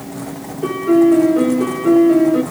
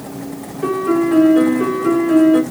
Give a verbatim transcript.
(no speech)